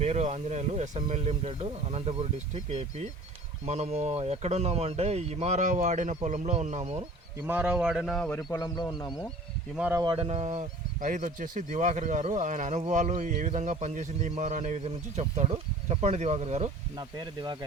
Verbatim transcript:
పేరు Anjaneyulu, SML limited, Anantapuram district, AP. మనము ఎక్కడున్నామంటే ఇమారా వాడిన పొలంలో ఉన్నాము. ఇమారా వాడిన వరి పొలంలో ఉన్నాము. ఇమారా వాడిన ఐదు వచ్చేసి దివాకర్ గారు. ఆయన అనుభవాలు ఏ విధంగా పనిచేసింది ఇమారా అనే విధం నుంచి చెప్తాడు. చెప్పండి దివాకర్ గారు. నా పేరు దివాకర్.